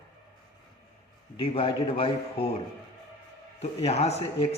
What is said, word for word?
divided by four, तो यहाँ से x